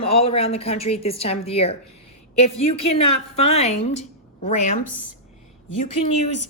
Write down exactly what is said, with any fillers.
all around the country at this time of the year. If you cannot find ramps, you can use